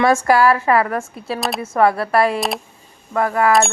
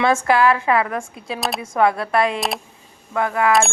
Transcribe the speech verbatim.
नमस्कार, शारदास किचन मध्ये स्वागत आहे। बघा आज